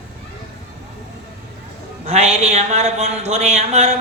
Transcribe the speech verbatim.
ভাইরে আমার, বন্ধুরে আমার।